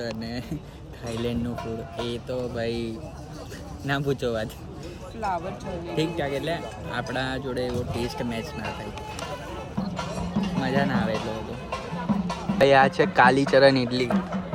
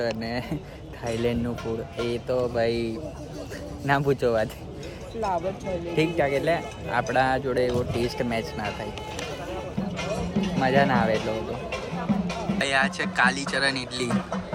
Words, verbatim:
અને થાઈલેન્ડનું ફૂડ એ તો ભાઈ ના પૂછો વાત, ઠીક ઠાક. એટલે આપણા જોડે એવો ટેસ્ટ મેચ ના થાય, મજા ના આવે એટલો બધો. ભાઈ આ છે કાલીચરણ ઇડલી.